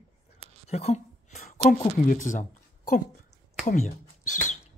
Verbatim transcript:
Ja, komm. Komm, gucken wir zusammen. Komm. Komm hier.